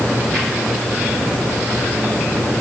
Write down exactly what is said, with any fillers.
(no speech)